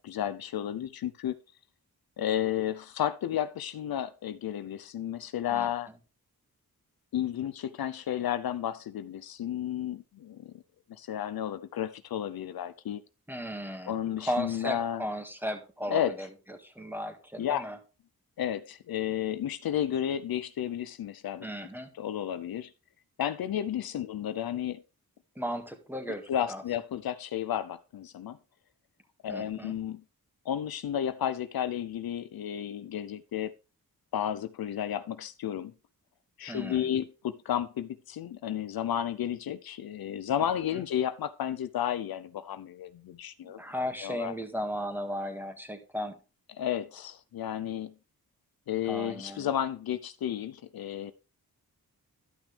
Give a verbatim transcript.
güzel bir şey olabilir. Çünkü, eee, farklı bir yaklaşımla, eee, gelebilirsin. Hı Mesela hı. ilgini çeken şeylerden bahsedebilirsin. Eee, mesela ne olabilir? Grafiti olabilir belki. Hımm. Onun Konsept dışında konsept Evet, olabilir diyorsun belki, değil ya mi? evet, eee, müşteriye göre değiştirebilirsin mesela bu Hı hı. konsepti, o da olabilir. Yani deneyebilirsin bunları. Hani, Mantıklı bir sürü gözüküyor. aslında yapılacak şey var baktığın zaman. Hı hı. Emm, onun dışında yapay zekâ ile ilgili, eee, gelecekte bazı projeler yapmak istiyorum. Şu Hımm. bir bootcamp bir bitsin, hani, zamanı gelecek. Eee, Hı zamanı hı. gelince yapmak bence daha iyi, yani, bu hamleleri diye düşünüyorum Her genel şeyin olarak. bir zamanı var gerçekten. Evet, yani, eee, hiçbir Aynen. zaman geç değil. Eee